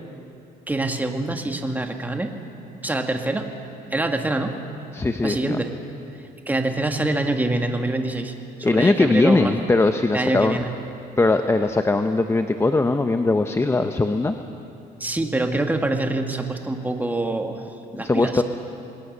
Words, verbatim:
que la segunda season de Arcane, o sea, la tercera, era la tercera, ¿no? Sí, sí. La siguiente. Claro. Que la tercera sale el año que viene, en dos mil veintiséis. El año que viene, pero si la sacaron, pero la, eh, la sacaron en dos mil veinticuatro, ¿no? Noviembre o así, la, la segunda. Sí, pero creo que al parecer Riot se ha puesto un poco las se pilas. Ha puesto...